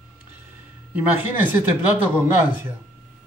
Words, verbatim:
Imagínense este plato con gancia.